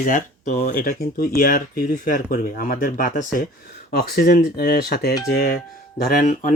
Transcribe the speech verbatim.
তো এটা কিন্তু এয়ার পিউরিফায়ার করবে আমাদের বাতাসে অক্সিজেন সাথে যে ধরেন